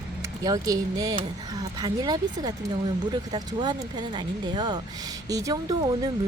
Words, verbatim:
여기에 있는 아, 바닐라 비스 같은 경우는 물을 그닥 좋아하는 편은 아닌데요. 이 정도 오는 물